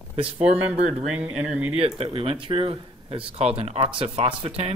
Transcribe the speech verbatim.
This four-membered ring intermediate that we went through is called an oxyphosphate.